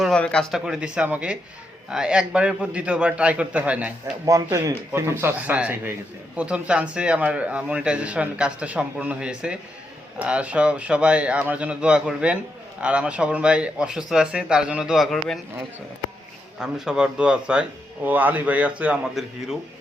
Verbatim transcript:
সুন্দরভাবে কাজটা করে দিচ্ছে আমাকে, একবারের উপর দ্বিতীয়বার ট্রাই করতে হয় নাই, প্রথম চান্সে হয়ে গেছে, প্রথম চান্সে আমার মনিটাইজেশন কাজটা সম্পূর্ণ হয়েছে। আর সব সবাই আমার জন্য দোয়া করবেন, আর আমার স্বপন ভাই অসুস্থ আছে, তার জন্য দোয়া করবেন। আচ্ছা, আমি সবার দোয়া চাই। ও আলী ভাই আছে আমাদের হিরো।